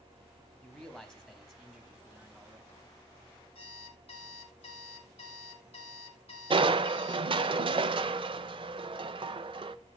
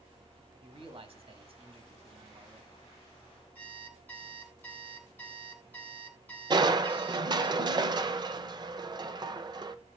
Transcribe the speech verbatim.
He realizes that his music is wearing already.